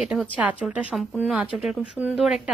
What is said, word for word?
এটা হচ্ছে আঁচলটা, সম্পূর্ণ আঁচলটা এরকম সুন্দর একটা